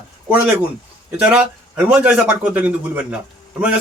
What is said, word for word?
করে দেখুন। এছাড়া হনুমান চালিসা পাঠ করতে কিন্তু ভুলবেন না। হনুমান